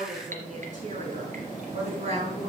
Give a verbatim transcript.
in the interior or the ground